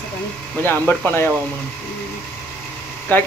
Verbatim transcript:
म्हणजे आंबटपणा यावा म्हणून. काय